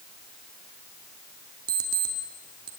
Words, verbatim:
(no speech)